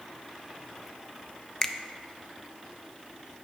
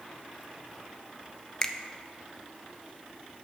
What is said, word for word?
(no speech)